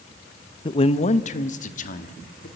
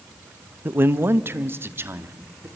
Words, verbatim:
But when one turns to China,